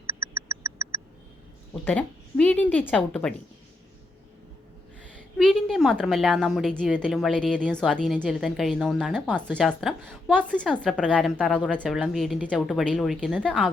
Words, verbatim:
ഉത്തരം വീടിൻ്റെ ചവിട്ടുപടി. വീടിൻ്റെ മാത്രമല്ല നമ്മുടെ ജീവിതത്തിലും വളരെയധികം സ്വാധീനം ചെലുത്താൻ കഴിയുന്ന ഒന്നാണ് വാസ്തുശാസ്ത്രം. വാസ്തുശാസ്ത്രപ്രകാരം തറ തുടച്ച വെള്ളം വീടിൻ്റെ ചവിട്ടുപടിയിൽ ഒഴിക്കുന്നത് ആ